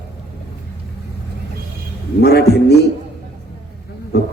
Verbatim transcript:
मराठ्यांनी